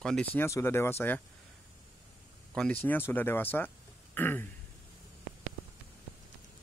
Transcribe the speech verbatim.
Kondisinya sudah dewasa ya. Kondisinya sudah dewasa.